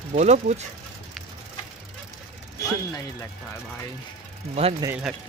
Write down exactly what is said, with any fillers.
बोलो कुछ। मन नहीं लगता है भाई, मन नहीं लगता।